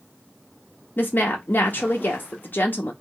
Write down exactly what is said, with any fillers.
Miss Mapp naturally guessed that the gentleman